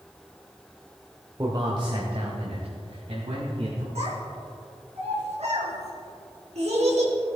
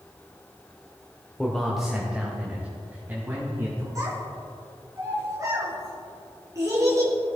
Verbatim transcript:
For Bob sat down in it, and when he had